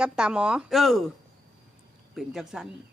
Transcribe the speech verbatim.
กับตาหมอเออเป็นจังซั่น